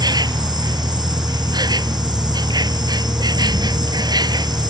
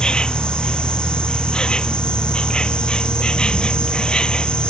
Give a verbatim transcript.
(no speech)